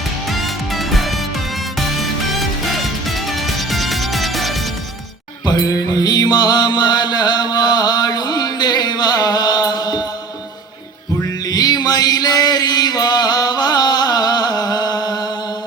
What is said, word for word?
പഴനി മാമല വാഴും ദേവാ പുള്ളി മയിലേറി വാ